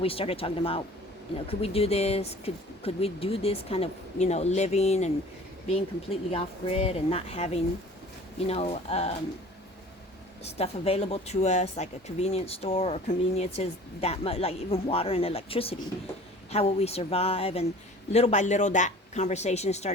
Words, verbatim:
we started talking about, you know, could we do this? Could could we do this kind of, you know, living and being completely off grid and not having, you know, um, stuff available to us, like a convenience store or conveniences that much, like even water and electricity. How will we survive? And little by little, that conversation started